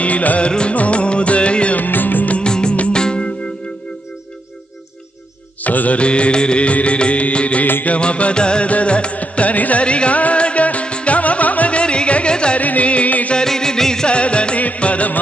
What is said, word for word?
അരുണോദയം സദരേ രേ രേ രേ രേ ഗമ പദ ദ തനി സരി ഗ ഗ ഗമ പമ ഗരി ഗ ഗ സരി നീ സരി നി സദ നി പദ